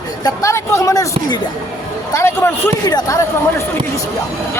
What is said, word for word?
তারেক রহমানের চুরি কিটা তারেক রহমান চুরি কিটা তারেক রহমানের চুরি কি